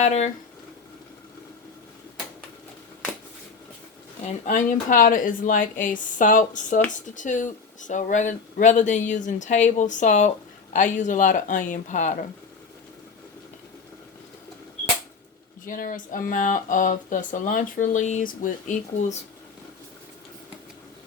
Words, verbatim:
powder. And onion powder is like a salt substitute. So rather, rather than using table salt, I use a lot of onion powder. Generous amount of the cilantro leaves, which equals